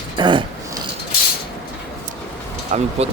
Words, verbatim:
আমি